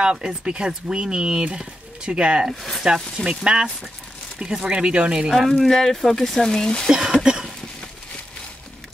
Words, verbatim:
is because we need to get stuff to make masks because we're going to be donating them. Um, let it focus on me.